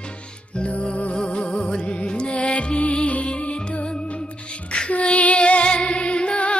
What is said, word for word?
눈 내리던 그 옛날